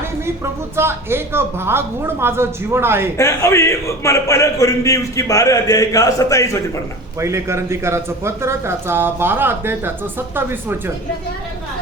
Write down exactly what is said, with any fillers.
आणि मी प्रभूचा एक भाग होऊन माझं जीवन आहे. अभी मला पहिला कोरिंथी उसकी बारह अध्याय का सत्तावीस वचन पढ़ना. पहिले कोरिंथीकराचं पत्र त्याचा बारा अध्याय त्याचं सत्तावीस वचन.